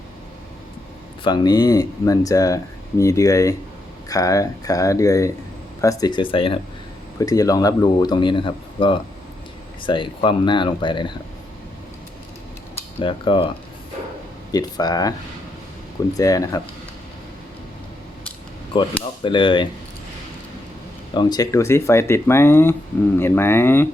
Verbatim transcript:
ฝั่งนี้มันจะมีเดือยขาขาเดือยพลาสติกใสๆนะครับเพื่อที่จะรองรับรูตรงนี้นะครับก็ใส่คว่ำหน้าลงไปเลยนะครับแล้วก็ปิดฝากุญแจนะครับกดล็อกไปเลยลองเช็คดูสิไฟติดไหมอืมเห็นไหม